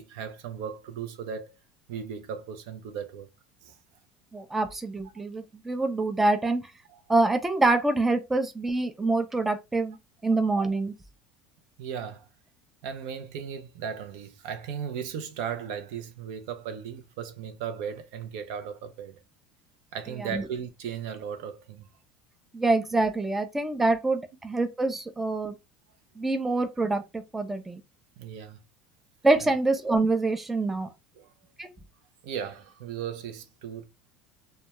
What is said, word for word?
have some work to do so that we wake up also and do that work. Oh, absolutely. We, we would do that. And uh, I think that would help us be more productive in the mornings. Yeah, and main thing is that only. I think we should start like this: wake up early, first make our bed, and get out of our bed. I think Yeah. that will change a lot of things. Yeah, exactly. I think that would help us uh, be more productive for the day. Yeah, Let's and end this conversation now. Okay. yeah, because it's too